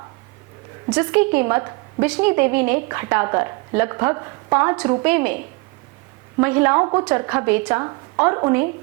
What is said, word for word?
जिसकी कीमत बिश्नी देवी ने घटाकर लगभग पाँच रुपए में महिलाओं को चरखा बेचा और उन्हें